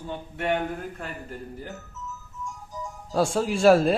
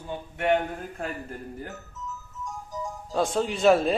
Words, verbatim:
Not değerleri kaydedelim diye. Nasıl? Güzeldi.